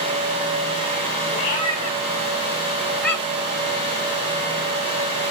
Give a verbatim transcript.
(no speech)